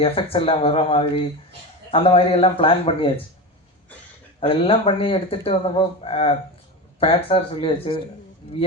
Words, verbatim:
Effects எல்லாம் வர மாதிரி அந்த மாதிரி எல்லாம் பிளான் பண்ணியாச்சு. அதெல்லாம் பண்ணி எடுத்துகிட்டு வந்தப்போ பேட் சார் சொல்லியாச்சு,